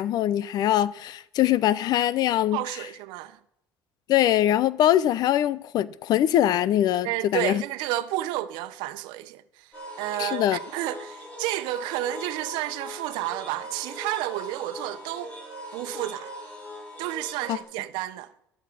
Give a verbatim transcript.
然后你还要就是把它那样泡水是吗？对，然后包起来还要用捆捆起来，那个就嗯，对，就感觉很是这个步骤比较繁琐一些。呃，是的。这个可能就是算是复杂了吧，其他的我觉得我做的都不复杂，都是算是简单的。